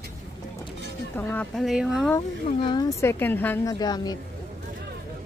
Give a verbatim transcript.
Ito nga pala yung mga second hand na gamit.